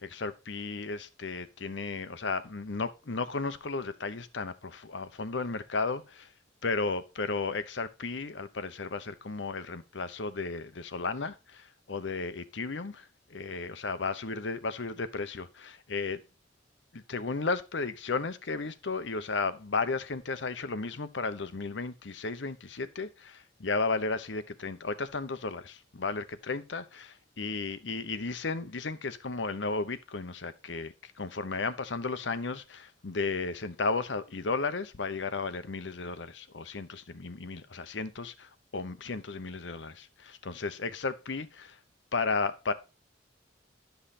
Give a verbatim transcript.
X R P este, tiene, o sea, no, no conozco los detalles tan a, profu- a fondo del mercado, pero, pero X R P al parecer va a ser como el reemplazo de, de Solana o de Ethereum. Eh, o sea, va a subir de, va a subir de precio. Eh, Según las predicciones que he visto, y o sea, varias gentes ha hecho lo mismo para el dos mil veintiséis veintisiete, ya va a valer así de que treinta. Ahorita están dos dólares, va a valer que treinta. Y, y- y dicen, dicen que es como el nuevo Bitcoin, o sea, que, que conforme vayan pasando los años de centavos a- y dólares, va a llegar a valer miles de dólares, o cientos de mi- y mil, o sea, cientos o cientos de miles de dólares. Entonces, X R P para, para